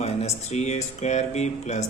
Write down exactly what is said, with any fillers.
minus three A square B plus